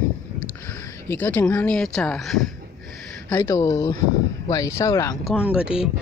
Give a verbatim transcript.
而家剩翻呢一紮喺度維修欄杆嗰啲。